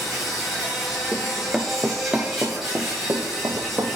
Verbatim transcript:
(no speech)